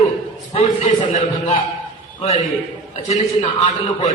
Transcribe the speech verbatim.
sports day సందర్భంగా మరి చిన్న చిన్న ఆటలు